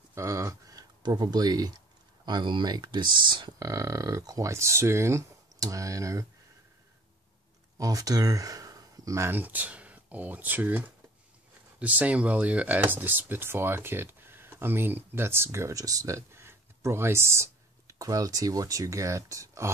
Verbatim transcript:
Uh, probably I will make this uh, quite soon, uh, you know, after a month or two. The same value as the Spitfire kit. I mean, that's gorgeous. That price, quality, what you get. Oh,